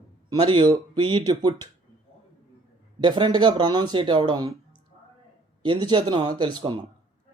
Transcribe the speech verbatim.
మరియు PET put డిఫరెంట్గా ప్రొనౌన్సియేట్ అవ్వడం ఎందుచేతనో తెలుసుకుందాం.